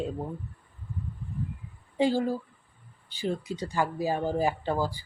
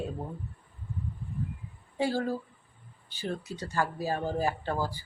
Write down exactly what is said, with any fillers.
এবং এগুলো সুরক্ষিত থাকবে আবারও একটা বছর।